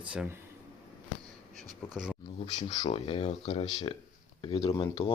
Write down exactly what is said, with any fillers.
Зараз покажу. Ну, в общем, що, я його, коротше, відремонтував.